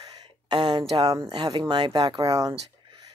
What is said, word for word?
and um, having my background